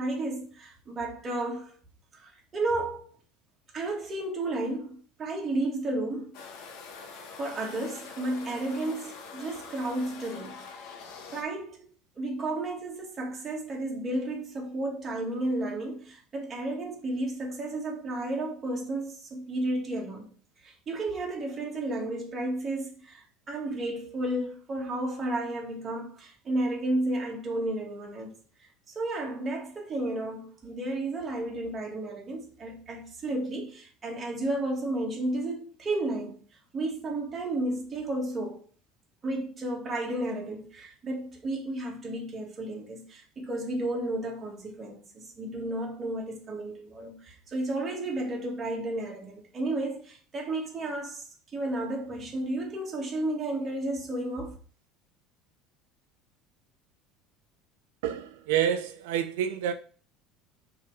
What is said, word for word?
Sorry guys, but um, you know, I would say in two line, pride leaves the room for others, but arrogance just crowds the room. Pride recognizes the success that is built with support, timing, and learning, but arrogance believes success is a pride of person's superiority alone. You can hear the difference in language. Pride says, I'm grateful for how far I have become, and arrogance say, I don't need anyone else. So, yeah, that's the thing, you know. There is a line between pride and arrogance, a- absolutely. And as you have also mentioned, it is a thin line. We sometimes mistake also with uh, pride and arrogance, but we, we have to be careful in this because we don't know the consequences, we do not know what is coming tomorrow. So it's always be better to pride than arrogant. Anyways, that makes me ask you another question. Do you think social media encourages showing off? Yes, I think that